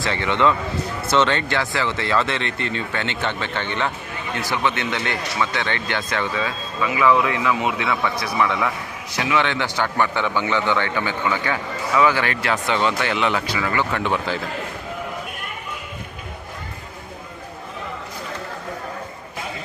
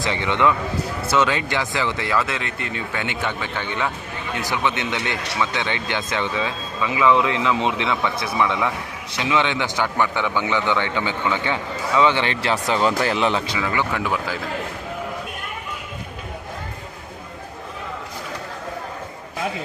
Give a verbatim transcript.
ಆಗಿರೋದು. So right ಜಾಸ್ತಿ ಆಗುತ್ತೆ, ಯಾವುದೇ ರೀತಿ ನೀವು ಪ್ಯಾನಿಕ್ ಆಗಬೇಕಾಗಿಲ್ಲ. ಇನ್ನು ಸ್ವಲ್ಪ ದಿನದಲ್ಲಿ ಮತ್ತೆ ರೈಟ್ ಜಾಸ್ತಿ ಆಗುತ್ತೆ. ಬಂಗ್ಲಾ ಅವರು ಇನ್ನೂ ಮೂರು ದಿನ ಪರ್ಚೇಸ್ ಮಾಡಲ್ಲ, ಶನಿವಾರದಿಂದ ಸ್ಟಾರ್ಟ್ ಮಾಡ್ತಾರೆ ಬಂಗ್ಲಾದವ್ರು ಐಟಮ್ ಎತ್ಕೊಳಕ್ಕೆ. ಆವಾಗ ರೈಟ್ ಜಾಸ್ತಿ ಆಗುವಂಥ ಎಲ್ಲ ಲಕ್ಷಣಗಳು ಕಂಡು ಬರ್ತಾ ಇದೆ.